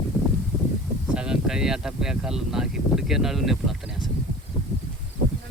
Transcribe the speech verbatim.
సగం కై అటపే కాళ్ళు నాకు ఇప్పటికే నడువు నొప్పులు వస్తున్నాయి అసలు.